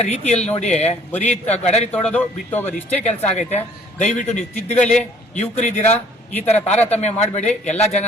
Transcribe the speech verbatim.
ರೀತಿಯಲ್ಲಿ ನೋಡಿ ಬರೀ ಗಡರಿ ತೋಡೋದು ಬಿಟ್ಟು ಹೋಗೋದು ಇಷ್ಟೇ ಕೆಲಸ ಆಗೈತೆ. ದಯವಿಟ್ಟು ನೀವು ತಿದ್ದುಗಳಿ, ಯುವಕರಿದ್ದೀರಾ, ಈ ತರ ತಾರತಮ್ಯ ಮಾಡಬೇಡಿ. ಎಲ್ಲಾ ಜನ